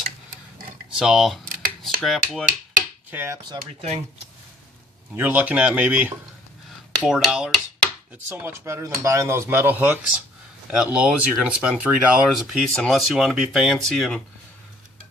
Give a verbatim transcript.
It's all scrap wood, caps, everything. You're looking at maybe four dollars. It's so much better than buying those metal hooks at Lowe's. You're going to spend three dollars a piece unless you want to be fancy and